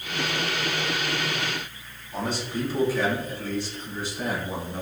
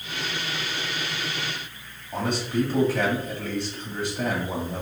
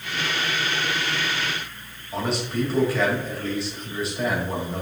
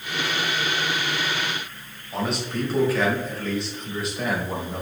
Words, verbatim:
Honest people can at least understand one another.